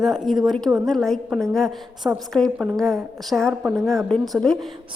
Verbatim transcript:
இது வரைக்கும் வந்து லைக் பண்ணுங்கள், சப்ஸ்கிரைப் பண்ணுங்கள், ஷேர் பண்ணுங்கள் அப்படின்னு சொல்லி